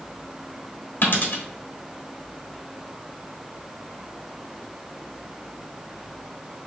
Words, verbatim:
(no speech)